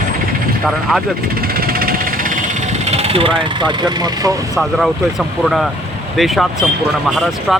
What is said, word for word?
कारण आजच शिवरायांचा जन्मोत्सव साजरा होतोय संपूर्ण देशात, संपूर्ण महाराष्ट्रात.